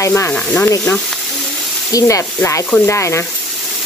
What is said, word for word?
มากอ่ะเนาะเน็กเนาะกินแบบหลายคนได้นะ